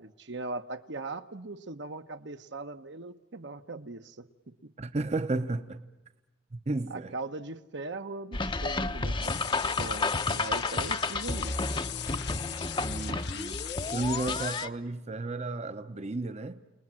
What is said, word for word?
Ele tinha um ataque rápido, se ele dava uma cabeçada nele, ele quebrava a cabeça. A é. cauda de ferro, eu não sei. A cauda de ferro, ela, ela brilha, né?